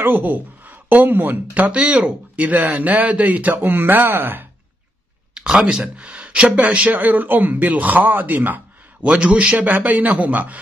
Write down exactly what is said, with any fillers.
أم تطير إذا ناديت أماه. خامسا، شبه الشاعر الأم بالخادمة، وجه الشبه بينهما